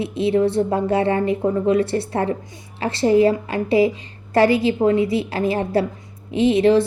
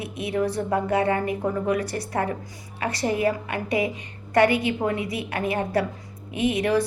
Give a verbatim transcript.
ఈరోజు బంగారాన్ని కొనుగోలు చేస్తారు. అక్షయం అంటే తరిగిపోనిది అని అర్థం. ఈ రోజు